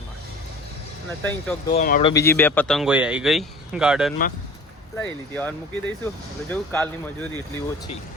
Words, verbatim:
અને ત્રણ ચોક ધોવામાં આપણે બીજી બે પતંગો આવી ગઈ ગાર્ડનમાં લઈ લીધી. હવે મૂકી દઈશું એટલે જોયું કાલની મજૂરી એટલી ઓછી.